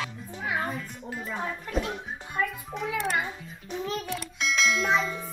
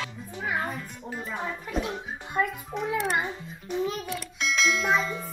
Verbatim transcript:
Now, hearts all around. We're putting hearts all around. We need it nice.